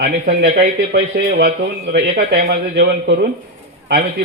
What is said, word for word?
आणि संध्याकाळी ते पैसे वाचवून एका टायमाचं जेवण करून आम्ही ती